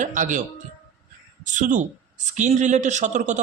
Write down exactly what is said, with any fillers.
আগে অবধি। শুধু স্কিন রিলেটেড সতর্কতা